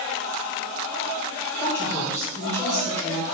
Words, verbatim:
Ultra Horse from Jessica.